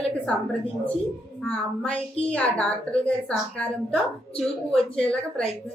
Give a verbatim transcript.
సంప్రదించి ఆ అమ్మాయికి ఆ డాక్టర్ గారి సహకారంతో చూపు వచ్చేలాగా ప్రయత్నం